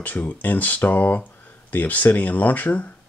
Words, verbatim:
to install the Obsidian launcher.